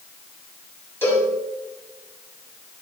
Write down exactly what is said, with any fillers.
(no speech)